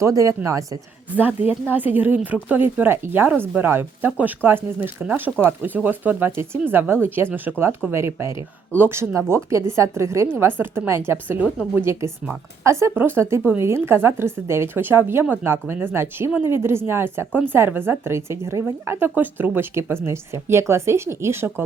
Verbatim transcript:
сто дев'ятнадцять. За дев'ятнадцять гривень фруктові пюре я розбираю. Також класні знижки на шоколад, усього сто двадцять сім за величезну шоколадку Вері Пері. Локшин на вок п'ятдесят три гривні в асортименті, абсолютно будь-який смак. А це просто типу мівінка за тридцять дев'ять, хоча об'єм однаковий, не знаю, чим вони відрізняються. Консерви за тридцять гривень, а також трубочки по знижці. Є класичні і шоколад.